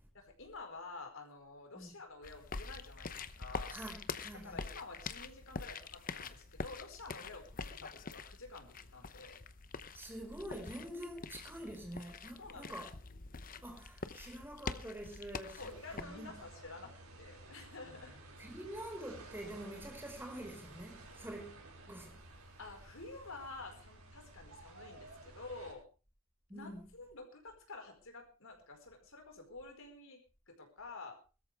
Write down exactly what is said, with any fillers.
なんか今はあのロうん。シアの上を飛べないじゃないですか。はいはいだからはい。今はじゅうにじかんぐらいかかってるんですけど、ロシアの上を飛べた時はくじかんの時間で。すごい、全然近いですね。な、そうなんですよ。なんか、あ、知らなかったです。そっそう、意外か、と皆でも、さん知らなくて。フィンランドってでもめちゃくちゃ寒いですよね。それこそ。あ、冬はさ確かに寒いんですけど、夏、うん。ろくがつからはちがつ、なんとかそれ、それこそゴールデンウィークとか、